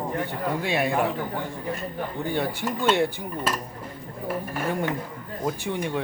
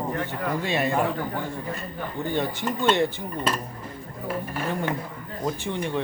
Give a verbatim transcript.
동생이 아니라 우리 저 친구예요, 친구. 이름은 오치훈이고요.